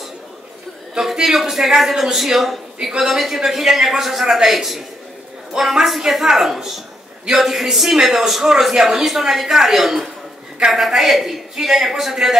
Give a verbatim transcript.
Το κτίριο που στεγάζεται το μουσείο οικοδομήθηκε το χίλια εννιακόσια σαράντα έξι. Ονομάστηκε Θάλαμος, διότι χρησίμευε ως χώρος διαμονής των Αλικάριων κατά τα έτη χίλια εννιακόσια τριάντα